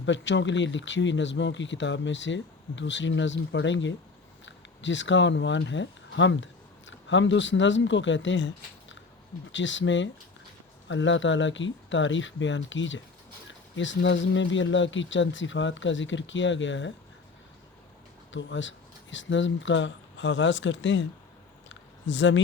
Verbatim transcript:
बच्चों के लिए लिखी हुई नज़मों की किताब में से दूसरी नज़म पढ़ेंगे जिसका उन्वान है हम्द। हम्द उस नज़म को कहते हैं जिसमें अल्लाह ताला की तारीफ़ बयान की जाए। इस नज़म में भी अल्लाह की चंद सिफ़ात का ज़िक्र किया गया है। तो इस नज़म का आगाज़ करते हैं। ज़मीन